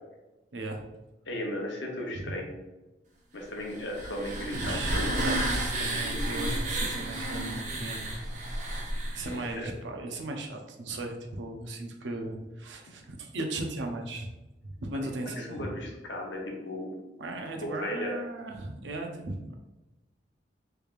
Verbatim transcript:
Yeah. Ei, mano, isso é tão estranho. Mas também a forma incrível. Isso é mais, pá, isso é mais chato, não sei, tipo, sinto que ia-te chatear mais. Mas eu tenho sempre. Esse barulho de cabra é tipo. É tipo. Orelha. É tipo.